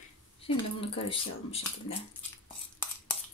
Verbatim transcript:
Şimdi bunu karıştıralım bu şekilde.